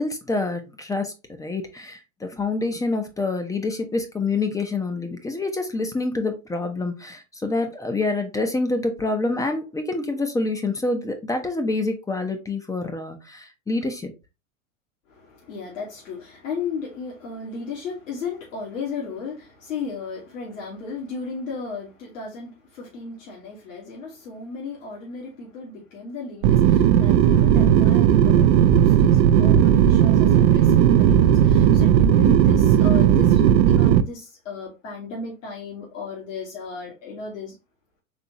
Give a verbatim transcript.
builds the trust, right? The foundation of the leadership is communication only, because we are just listening to the problem, so that uh, we are addressing to the problem and we can give the solution. So th- that is a basic quality for uh, leadership. Yeah, that's true. And uh, leadership isn't always a role. See, uh, for example, during the twenty fifteen Chennai floods, you know, so many ordinary people became the leaders. Like, you know, that guy uh, used his auto rickshaws as a rescue vehicles. So during this, uh, this, you know, this uh, pandemic time, or this, uh, you know, this